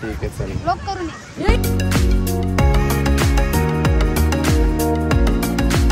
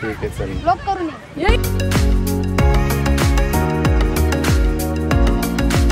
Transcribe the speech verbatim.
ठीक आहे चल ब्लॉक करून ये।